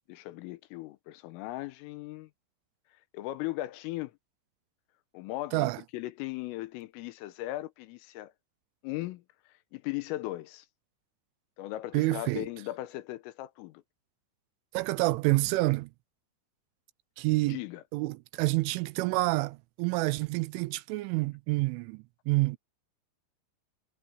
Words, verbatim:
Deixa eu abrir aqui o personagem. Eu vou abrir o gatinho, o modo, tá. Porque ele tem, ele tem perícia zero, perícia um e perícia dois. Então dá para testar bem, dá para testar tudo. Sabe o que eu estava pensando? Que Diga. eu- a gente tinha que ter uma, uma, a gente tem que ter tipo um, um, um